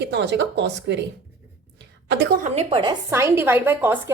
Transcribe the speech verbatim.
कितना हो जाएगा कॉस स्क्वायर ए। अब देखो हमने पढ़ा है साइन डिवाइड बाय कॉस क्या